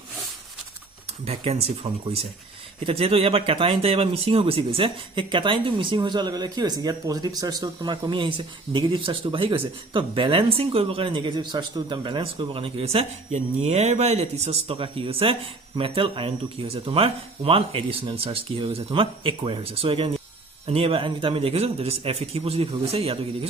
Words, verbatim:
vacancy form কৰিছে এটা যেটো ইয়াবা ক্যাটাইনটা ইয়াবা মিসিং হৈ গৈছে গৈছে এই ক্যাটাইনটো মিসিং হৈ যোৱাৰ লগে লগে কি হৈছে ইয়াত পজিটিভ চাৰ্জটো তোমাৰ কমি আহিছে নেগেটিভ চাৰ্জটো বাঢ়ি গৈছে তো ব্যালেন্সিং কৰিবৰ কাৰণে নেগেটিভ চাৰ্জটো একদম ব্যালেন্স কৰিবৰ কাৰণে কি হৈছে ইয়া নিয়াৰ বাই লেটিসছ টকা কি হৈছে মেটাল আয়নটো কি হৈছে তোমাৰ ওৱান এডিশনাল চাৰ্জ কি হৈ গৈছে তোমাৰ একুৱাই হৈছে সো এগেইন নিয়াৰ বাই আয়ন কিটা আমি দেখিছো that is Fe three positive হৈ গৈছে ইয়াতো কি দেখিছো